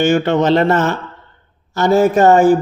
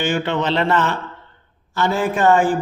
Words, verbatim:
చేయుట వలన అనేక